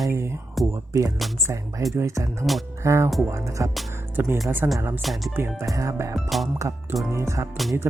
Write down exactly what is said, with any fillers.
ให้หัวเปลี่ยนลำแสงไปให้ด้วยกันทั้งหมดห้าหัวนะครับจะมีลักษณะลำแสงที่เปลี่ยนไปห้าแบบพร้อมกับตัวนี้ครับตัวนี้จะ